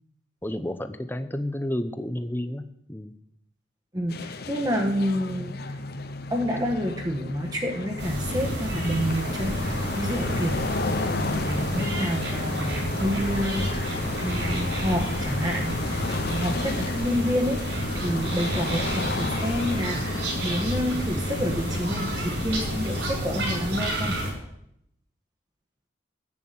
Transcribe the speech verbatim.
Ủa trong bộ phận kế toán tính tính lương của nhân viên á. Ừ. Ừ. Nhưng mà ừm, ông đã bao giờ thử nói chuyện với cả sếp hay là đồng nghiệp chưa? Ví dụ kiểu lúc nào ông ừm, họp chẳng hạn, họp tất cả các nhân viên ấy, thì bày tỏ nguyện vọng thử xem là muốn ờ, thử sức ở vị trí này thì kia xem liệu sếp của ông có lắng nghe không?